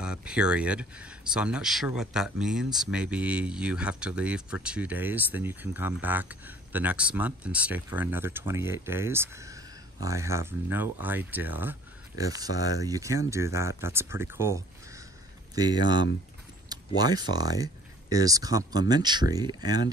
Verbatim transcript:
uh, period. So I'm not sure what that means. Maybe you have to leave for two days, then you can come back the next month and stay for another twenty-eight days. I have no idea. If uh, you can do that, that's pretty cool. The um, Wi-Fi is complimentary and